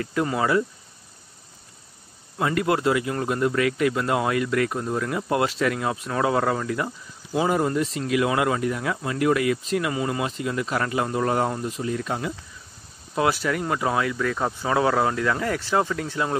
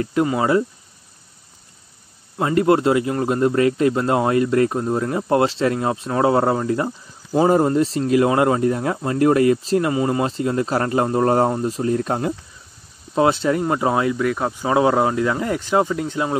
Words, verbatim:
எட்டு மாடல். வண்டி பொறுத்த வரைக்கும் உங்களுக்கு வந்து பிரேக் டைப் வந்து ஆயில் பிரேக் வந்து வருங்க. பவர் ஸ்டேரிங் ஆப்ஷனோட வர்ற வண்டி தான். ஓனர் வந்து சிங்கிள் ஓனர் வண்டி தாங்க. வண்டியோட எஃப்சி நான் மூணு மாதத்துக்கு வந்து கரண்ட்டில் வந்து உள்ளதாக வந்து சொல்லியிருக்காங்க. பவர் ஸ்டேரிங் மற்றும் ஆயில் பிரேக் ஆப்ஷனோட வர்ற வண்டி தாங்க. எக்ஸ்ட்ரா ஃபிட்டிங்ஸ்லாம் உங்களுக்கு